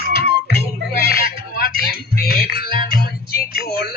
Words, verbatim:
Where I got him, baby, la noche cola.